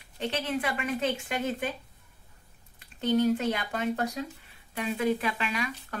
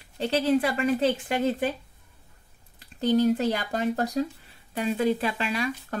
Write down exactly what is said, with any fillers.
एक एक इंच आपण इथे एक्स्ट्रा घ्यायचंय, तीन इंच या पॉइंट पासून. त्यानंतर इथे आपण